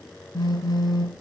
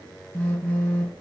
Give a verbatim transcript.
(no speech)